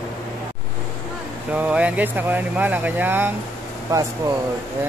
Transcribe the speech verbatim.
So ayan guys, nakuha ni Mal ang kanyang passport. Ayan.